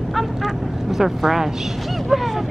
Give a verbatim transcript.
Um, uh, Those are fresh. Cheese bread.